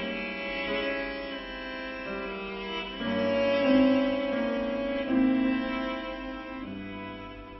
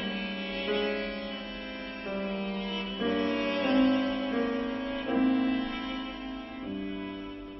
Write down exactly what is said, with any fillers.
(no speech)